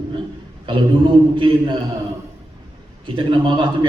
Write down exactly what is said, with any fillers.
Kalau dulu mungkin uh, kita kena marah tu